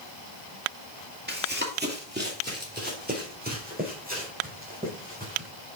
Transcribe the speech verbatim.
(no speech)